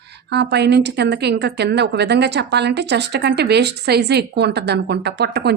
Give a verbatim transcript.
పైనుంచి కిందకి ఇంకా కింద ఒక విధంగా చెప్పాలంటే చెస్ట్ కంటే వేస్ట్ సైజు ఎక్కువ ఉంటుంది అనుకుంటా, పొట్ట కొంచెం